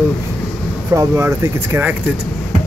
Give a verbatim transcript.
Problem, I don't think it's connected.